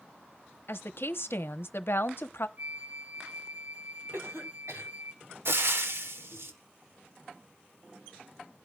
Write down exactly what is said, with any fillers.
As the case stands, the balance of pro-